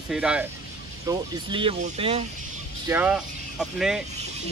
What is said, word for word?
फेरा है, तो इसलिए बोलते हैं क्या अपने